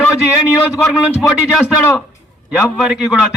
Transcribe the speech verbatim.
రోజు ఏ నియోజకవర్గం నుంచి పోటీ చేస్తాడో ఎవ్వరికి కూడా